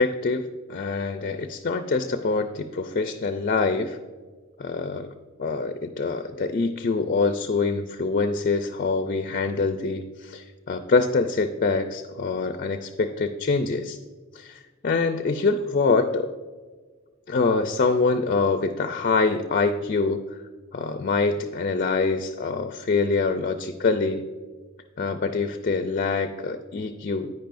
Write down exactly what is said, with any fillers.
perspective, and uh, it's not just about the professional life. Uh, uh, it uh, the E Q also influences how we handle the uh, personal setbacks or unexpected changes. And you know what? Uh, someone uh, with a high I Q uh, might analyze uh, failure logically, uh, but if they lack uh, E Q,